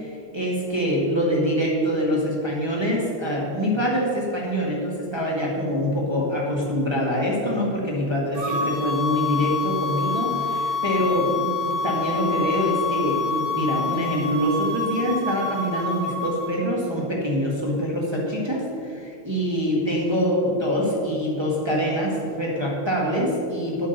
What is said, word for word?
es que lo de directo de los españoles, uh, mi padre es español, entonces estaba ya como un poco acostumbrada a esto, ¿no? Porque mi padre siempre fue muy directo conmigo, pero también lo que veo es que, mira, un ejemplo, los otros días estaba caminando, mis dos perros son pequeños, son perros salchichas, y tengo dos y dos cadenas retractables, y